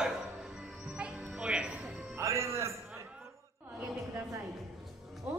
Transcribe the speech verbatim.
はい。オーケー。ありがとうございます。上げてください。